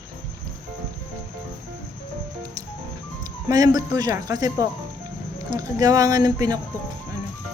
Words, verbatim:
Malambot po siya kasi po nakagawa nga ng pinukpok. Ano,